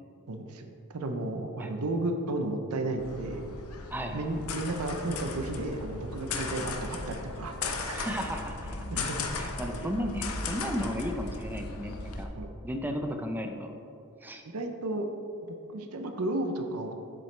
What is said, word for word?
もう、ただもう、あの、道具買うのもったいないので、はい。めんみんながとにかくコーヒーのデータを僕の携帯にバッと貼ったりとか。ま、でもそんなね、そんなんの方がいいかもしれないですね。なんか、全体のこと考えると。意外と、僕して、ま、グローブとかを